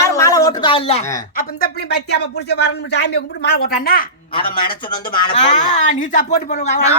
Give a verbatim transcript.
மாலை ஓட்டுக்கா இல்ல அப்ப இந்த பிள்ளை பத்தியாம புடிச்சு வரணும் சாமி கும்பிட்டு மாலை ஓட்டாண்டா அவன் மனசு வந்து மாலை நீ சப்போர்ட் பண்ணுவாங்க